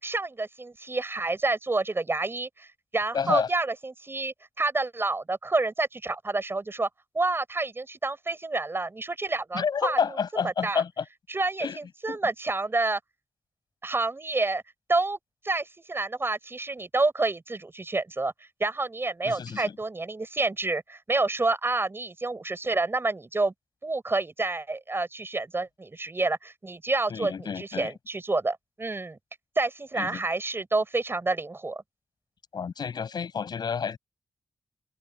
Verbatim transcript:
上一个星期还在做这个牙医，然后第二个星期他的老的客人再去找他的时候就说，哇，他已经去当飞行员了。你说这两个跨度这么大，专业性这么强的行业都在新西兰的话，其实你都可以自主去选择，然后你也没有太多年龄的限制，是是是没有说啊你已经五十岁了，那么你就不可以再呃去选择你的职业了，你就要做你之前去做的。嗯，在新西兰还是都非常的灵活。哇，这个非我觉得还